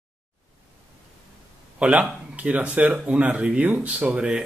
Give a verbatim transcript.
Hola, quiero hacer una review sobre